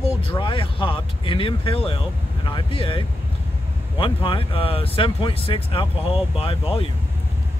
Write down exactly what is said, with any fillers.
dry hopped Indian Pale Ale, an I P A, one pint, uh, seven point six alcohol by volume.